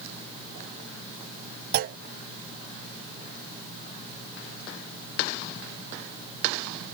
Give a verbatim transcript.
(no speech)